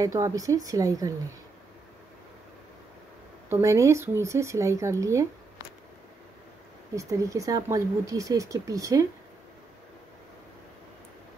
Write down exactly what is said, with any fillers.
तो आप इसे सिलाई कर लें। तो मैंने ये सुई से सिलाई कर ली है। इस तरीके से आप मजबूती से इसके पीछे